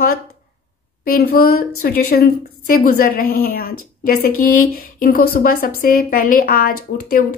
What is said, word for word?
बहुत painful situation से गुजर रहे हैं आज। जैसे कि इनको सुबह सबसे पहले आज उठते उठते